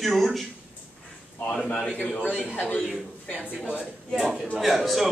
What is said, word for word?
huge. Automatically like a really heavy, fancy wood. Yeah. Yeah. So.